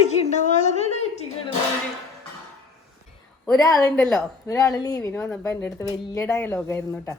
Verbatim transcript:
ഒരാളുണ്ടല്ലോ, ഒരാൾ ലീവിന് വന്നപ്പോൾ എൻ്റെ അടുത്ത് വലിയ ഡയലോഗായിരുന്നു കേട്ടോ.